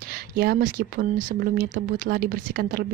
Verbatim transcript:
Ya, meskipun sebelumnya tebu telah dibersihkan terlebih